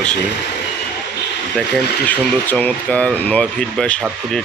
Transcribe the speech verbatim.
দেখেন কি সুন্দর চমৎকার নয় ফিট বাই সাত ফিট